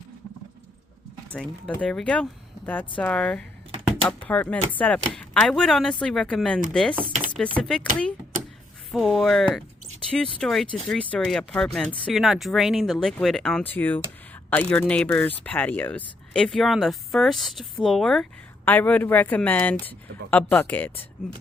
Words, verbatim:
But there we go. That's our apartment setup. I would honestly recommend this specifically for two-story to three-story apartments, so you're not draining the liquid onto uh, your neighbor's patios. If you're on the first floor, I would recommend a bucket.